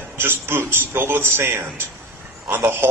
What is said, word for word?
just boots filled with sand on the hall.